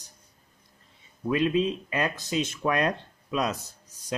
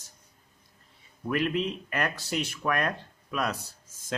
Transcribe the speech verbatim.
will be x square plus seven